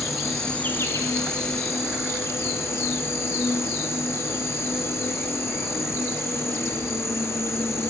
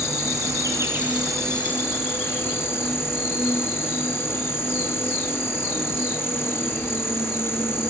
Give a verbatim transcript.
(no speech)